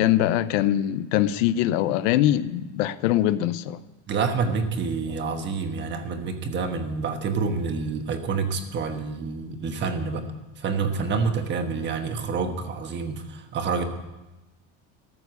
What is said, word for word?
كان بقى كان تمثيل او اغاني، بحترمه جدا الصراحه. لا، احمد مكي عظيم يعني. احمد مكي ده من بعتبره من الايكونكس بتوع ال- الفن بقى. فن فنان متكامل يعني، اخراج عظيم. اخرج